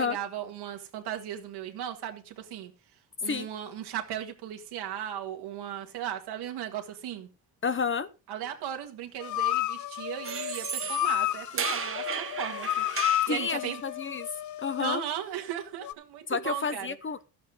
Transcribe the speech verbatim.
pegava umas fantasias do meu irmão, sabe? Tipo assim, uma, um chapéu de policial, uma, sei lá, sabe? Um negócio assim. Aham. Uhum. Aleatório, os brinquedos dele, vestia e ia performar, certo? Ia fazer dessa forma, assim. Sim, e a gente, a gente fazia isso. Aham. Uhum. Muito Só bom, que eu fazia cara. com...